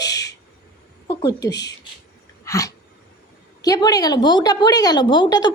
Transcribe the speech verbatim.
ও কুটুস হায় কে পড়ে গেল? বউটা পড়ে গেল, বউটা তো